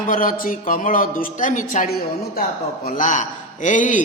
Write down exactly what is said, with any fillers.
Number ଅଛି କମଳ ଦୁଷ୍ଟାମି ଛାଡ଼ି ଅନୁତାପ କଲା। ଏହି